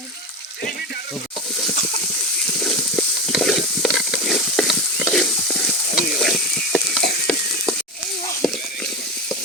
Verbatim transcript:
(no speech)